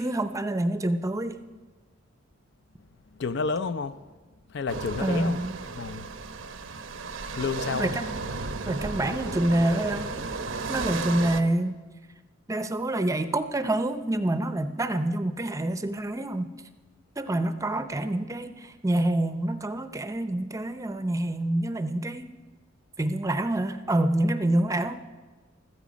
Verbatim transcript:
chứ không phải là làm ở trường tôi. Trường nó lớn không không? Hay là trường nó bé không? Ừ. Lương sao? Về căn, về căn bản là trường nghề thôi anh. Nó là trường nghề, đa số là dạy cút cái thứ, nhưng mà nó là nó nằm trong một cái hệ sinh thái không? Tức là nó có cả những cái nhà hàng, nó có cả những cái uh, nhà hàng với là những cái viện dưỡng lão hả? Ừ, những cái viện dưỡng lão